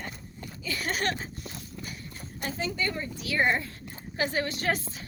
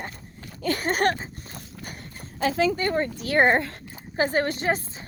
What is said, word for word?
I think they were deer because it was just